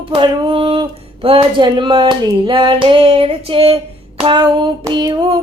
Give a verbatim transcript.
ફરવું ભજનમાં લીલા લેર છે, ખાવું પીવું